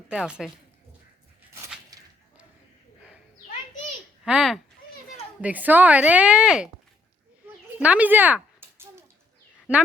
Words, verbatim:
আছে। হ্যাঁ দেখছ রে নামি যা।